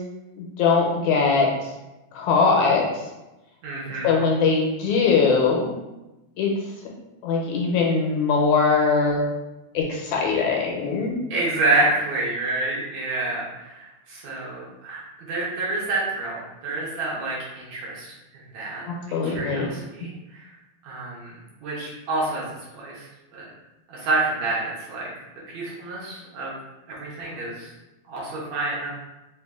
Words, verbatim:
don't get caught. So Mhm. when they do, it's, like, even more exciting. Exactly, right? Yeah. So, there there is that thrill. There is that, like, interest in that and Absolutely. curiosity, um, which also has its place, but aside from that, it's like the peacefulness of everything is also fine